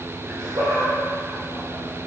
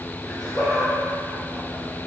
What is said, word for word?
(no speech)